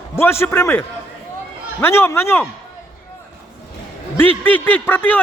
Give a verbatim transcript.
Больше прямых. На нем, на нем. Бить, бить, бить, пробила.